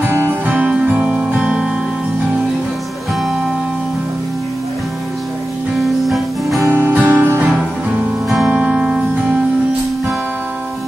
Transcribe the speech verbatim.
(no speech)